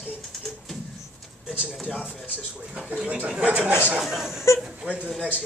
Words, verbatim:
He, he, bitching at the offense this week. Okay, wait till, wait till next game. Wait till the next game.